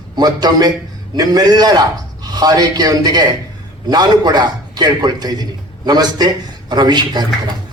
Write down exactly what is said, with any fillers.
ಮತ್ತೊಮ್ಮೆ ನಿಮ್ಮೆಲ್ಲರ ಹಾರೈಕೆಯೊಂದಿಗೆ ನಾನು ಕೂಡ ಕೇಳ್ಕೊಳ್ತಾ ಇದ್ದೀನಿ. ನಮಸ್ತೆ. ರವಿ ಶಿಕಾರಿಕರ.